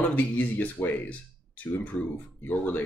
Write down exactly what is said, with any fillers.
One of the easiest ways to improve your relationship